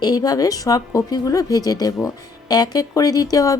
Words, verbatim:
এইভাবে সব কপিগুলো ভেজে দেব। এক এক করে দিতে হবে।